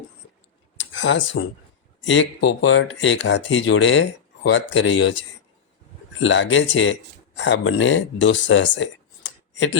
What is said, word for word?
આ શું? એક પોપટ એક હાથી જોડે વાત કરી રહ્યો છે. લાગે છે આ બંને દોસ્ત હશે. એટલે